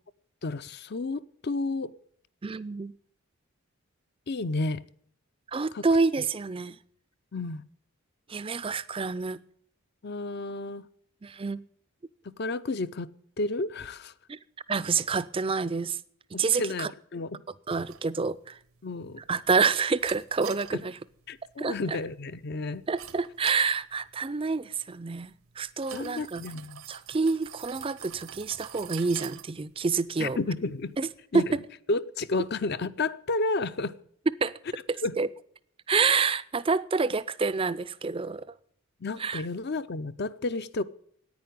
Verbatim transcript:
たら相当うん。いいね。相当いいですよね。うん。夢が膨らむ。あー、うん。宝くじ買ってる？宝くじ買ってないです。一時期買っ買ってない。たことあるけど、うん。当たらないから買わなくなりまそうなんだよね。当たんないんですよね。ふと当たんなんか、貯ないよね。金、この額貯金した方がいいじゃんっていう気づきを。いや、どっちかわかんない。当たったら確かに。当たったら逆転なんですけど。なんか世の中に当たってる人